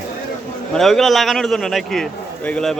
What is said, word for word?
মানে ওইগুলো লাগানোর জন্য নাকি ওইগুলো